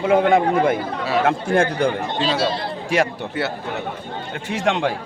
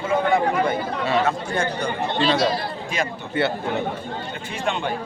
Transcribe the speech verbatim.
হবে না বন্ধু ভাই, দাম তিন হাজার দিতে হবে। তিন হাজার তিয়াত্তর তিয়াত্তর ফিস দাম ভাই।